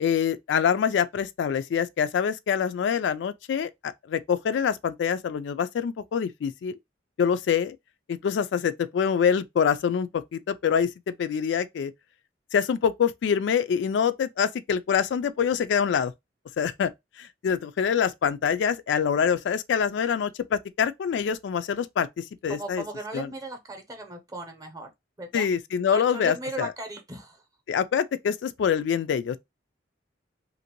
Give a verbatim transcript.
eh, alarmas ya preestablecidas, que ya sabes que a las nueve de la noche, ah, recogerle las pantallas a los niños va a ser un poco difícil, yo lo sé, incluso hasta se te puede mover el corazón un poquito, pero ahí sí te pediría que seas un poco firme y y no te así que el corazón de pollo se quede a un lado. O sea, recogerle las pantallas al horario, ¿sabes? Que a las nueve de la noche platicar con ellos, como hacerlos partícipes de esta Como como que no les decisión. mire las caritas que me ponen mejor, ¿verdad? Sí, si no Que los no les veas, o mire la sea, carita. acuérdate que esto es por el bien de ellos.